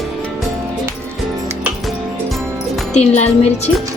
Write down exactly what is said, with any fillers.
तीन लाल मिरची,